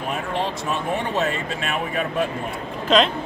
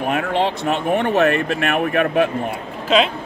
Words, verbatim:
Liner lock's not going away, but now we got a button lock. Okay.